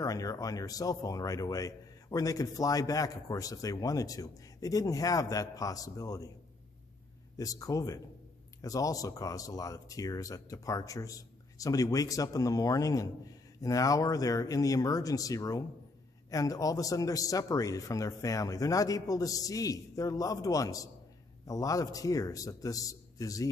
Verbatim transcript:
on your, on your cell phone right away, or they could fly back, of course, if they wanted to. They didn't have that possibility. This COVID has also caused a lot of tears at departures. Somebody wakes up in the morning and in an hour they're in the emergency room, and all of a sudden they're separated from their family. They're not able to see their loved ones. A lot of tears at this disease.